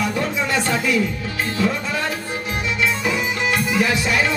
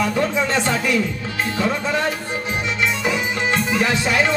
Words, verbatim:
आंदोलन करण्यासाठी खरोखरच या शायर